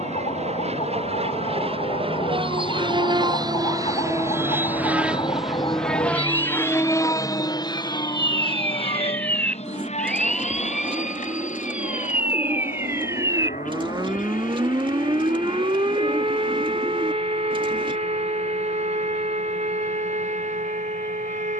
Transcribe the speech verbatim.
(no speech)